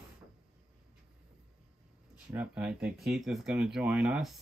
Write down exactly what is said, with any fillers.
Yep, and I think Keith is going to join us.